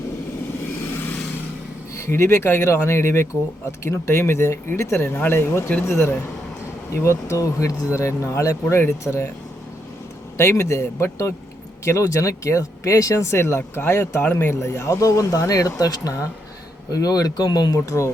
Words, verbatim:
ಹಿಡಿಬೇಕಾಗಿರೋ ಆನೆ ಹಿಡಿಬೇಕು, ಅದಕ್ಕಿನ್ನೂ ಟೈಮ್ ಇದೆ. ಹಿಡಿತಾರೆ, ನಾಳೆ ಇವತ್ತು ಹಿಡಿದಿದ್ದಾರೆ, ಇವತ್ತು ಹಿಡಿದಿದ್ದಾರೆ, ನಾಳೆ ಕೂಡ ಹಿಡಿತಾರೆ, ಟೈಮ್ ಇದೆ. ಬಟ್ ಕೆಲವು ಜನಕ್ಕೆ ಪೇಷನ್ಸೇ ಇಲ್ಲ, ಕಾಯೋ ತಾಳ್ಮೆ ಇಲ್ಲ. ಯಾವುದೋ ಒಂದು ಆನೆ ಹಿಡಿದ ತಕ್ಷಣ ಅಯ್ಯೋ ಹಿಡ್ಕೊಂಬಂದ್ಬಿಟ್ರು